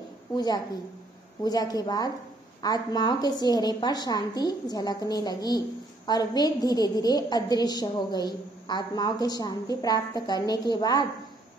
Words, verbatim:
पूजा की। पूजा के बाद आत्माओं के चेहरे पर शांति झलकने लगी और वे धीरे धीरे अदृश्य हो गई। आत्माओं के शांति प्राप्त करने के बाद